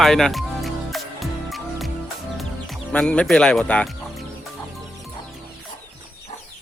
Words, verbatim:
ไปนะมันไม่เป็นไรบ่ตา